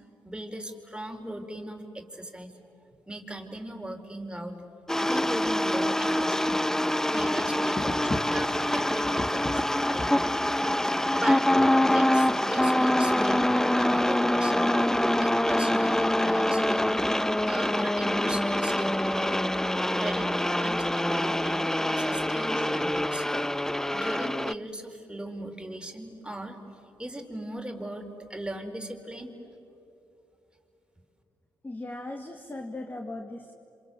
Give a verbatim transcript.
build a strong routine of exercise, may continue working out even during low energy periods because the heart rate becomes irregular. But breaks is not sleep. It also depression also uh, the emotions here. When continuing excessively affects you during periods of low motivation, or is it more about learned discipline? Yeah, as you said that about this